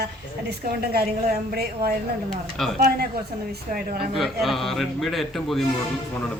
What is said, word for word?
ഡിസ്കൗണ്ടും കാര്യങ്ങളും വരുന്നുണ്ടെന്ന് പറഞ്ഞു. അപ്പോൾ അതിനെ കുറിച്ചൊന്ന് വിശദമായിട്ട് പറയാം. റെഡ്മിയുടെ ഏറ്റവും പുതിയ മോഡൽ ഫോണാണ്